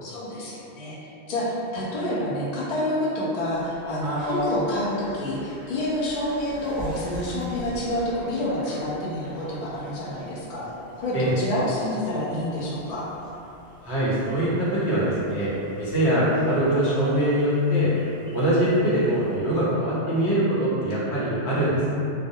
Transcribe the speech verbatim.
そうですよね。じゃあ、例えばね、カタログとか、あの、服を買うとき、家の照明とお店の照明が違うとこ、色が違って見えることがあるじゃないですか。これどちらを信じたらいいんでしょうか？はい、そういった時はですね、店やカタログの照明によって同じ服でも色が変わって見えることってやっぱりあるんです。